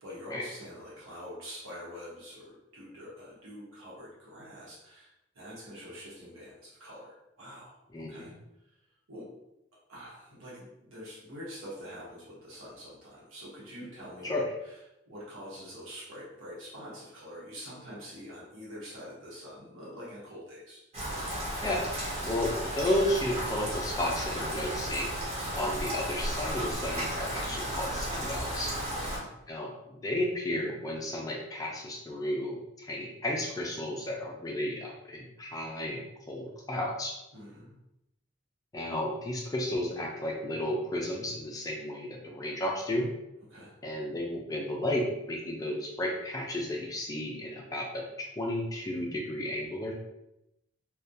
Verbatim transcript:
but you're also seeing like cloud spider webs or dew, uh, dew covered grass, and it's going to show shifting bands of color. Wow. Okay. Mhm. Well, uh, like there's weird stuff that happens with the sun sometimes. So could you tell me like Sure. what causes those bright bright spots of color you sometimes see on either side of the sun, uh, like in cold days? Yeah. Well, those few colorful spots that you're noticing on the other side of the sun are actually called sunbells. Now, they appear when sunlight passes through tiny ice crystals that are really up in high and cold clouds. Hmm. Now, these crystals act like little prisms in the same way that the raindrops do, and they will bend the light, making those bright patches that you see in about a twenty-two degree angle or